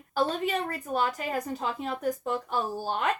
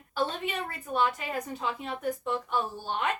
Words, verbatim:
Olivia Reads a Latte has been talking about this book a lot.